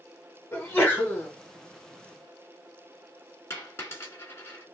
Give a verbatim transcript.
(no speech)